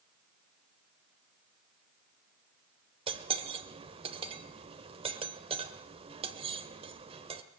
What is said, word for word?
(no speech)